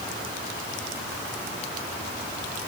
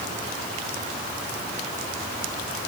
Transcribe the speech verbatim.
(no speech)